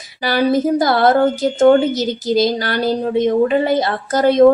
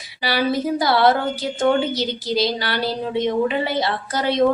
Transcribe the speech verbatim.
நான் மிகுந்த ஆரோக்கியத்தோடு இருக்கிறேன். நான் என்னுடைய உடலை அக்கறையோடு